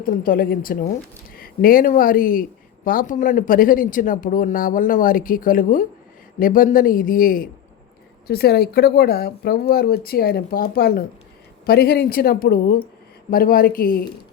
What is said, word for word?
తొలగించును. నేను వారి పాపములను పరిహరించినప్పుడు నా వలన వారికి కలుగు నిబంధన ఇదియే. చూసారా, ఇక్కడ కూడా ప్రభువారు వచ్చి ఆయన పాపాలను పరిహరించినప్పుడు మరి వారికి